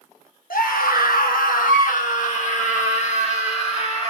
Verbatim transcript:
(no speech)